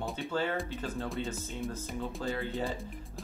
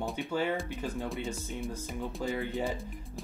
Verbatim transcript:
multiplayer because nobody has seen the single player yet.